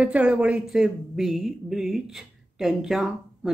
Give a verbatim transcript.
चळवळीचे B breach त्यांच्या